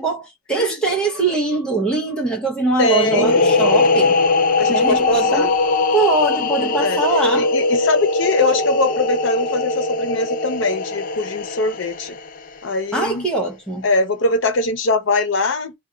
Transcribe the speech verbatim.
Bom, tem os tênis lindo, lindo, né, que eu vi numa loja lá no Tem. shopping. A gente pode passar? Pode, pode passar É. lá. E, e- e sabe que eu acho que eu vou aproveitar e vou fazer essa sobremesa também, de pudim de sorvete. Ai, Aí, que ótimo. é, vou aproveitar que a gente já vai lá